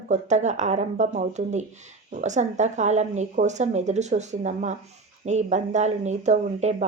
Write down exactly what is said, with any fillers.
కొత్తగా ఆరంభం అవుతుంది. వసంతకాలం నీ కోసం ఎదురు చూస్తుందమ్మా. నీ బంధాలు నీతో ఉంటే